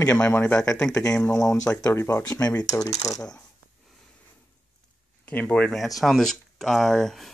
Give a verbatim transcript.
to get my money back. I think the game alone's like thirty bucks, maybe thirty for the Game Boy Advance. Found this uh,